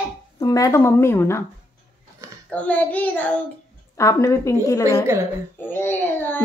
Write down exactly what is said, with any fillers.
तो मैं तो मम्मी हूँ ना, तो मैं भी आपने भी पिंकी लगाया।